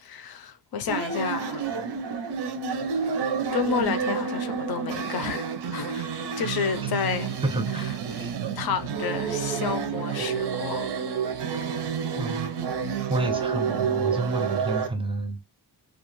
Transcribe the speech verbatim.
我想一下，周末两天好像什么都没干，就是在躺着消磨时光。我也差不多，我周末两天可能